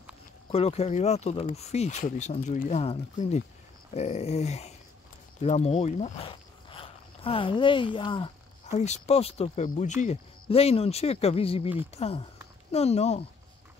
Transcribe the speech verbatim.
quello che è arrivato dall'ufficio di San Giuliano, quindi eh, la moglie, ma ah, lei ha, ha risposto per bugie, lei non cerca visibilità, no no,